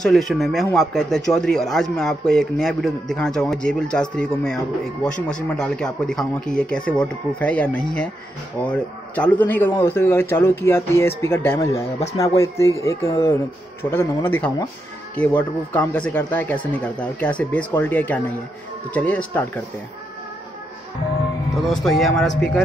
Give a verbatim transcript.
Solution में मैं हूं आपका हितेश चौधरी और आज मैं आपको एक नया वीडियो दिखाना चाहूँगा। जे बी एल चार्ज थ्री को मैं अब एक वॉशिंग मशीन में डाल के आपको दिखाऊंगा कि ये कैसे वाटरप्रूफ है या नहीं है। और चालू तो नहीं करूँगा, उससे अगर चालू किया तो ये स्पीकर डैमेज हो जाएगा। बस मैं आपको एक एक छोटा सा नमूना दिखाऊंगा कि वाटरप्रूफ काम कैसे करता है, कैसे नहीं करता है, कैसे बेस क्वालिटी है, क्या नहीं है। तो चलिए स्टार्ट करते हैं। तो दोस्तों ये हमारा स्पीकर